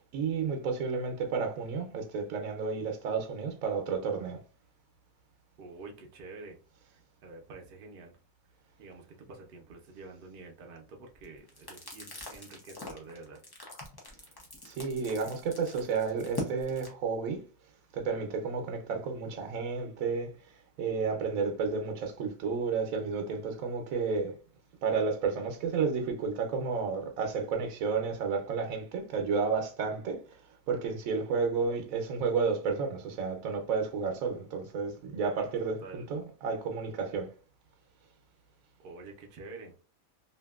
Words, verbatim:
Y muy posiblemente para junio esté planeando ir a Estados Unidos para otro torneo. Uy, qué chévere. A mí me parece genial. Digamos que tu pasatiempo lo estás llevando a un nivel tan alto porque eso es enriquecedor de verdad. Sí, digamos que pues, o sea, el- este hobby te permite como conectar con mucha gente, eh, aprender pues de muchas culturas y al mismo tiempo es como que para las personas que se les dificulta como hacer conexiones, hablar con la gente, te ayuda bastante porque en sí el juego es un juego de dos personas, o sea, tú no puedes jugar solo, entonces ya a partir de ese Total. punto hay comunicación. Oye, qué chévere.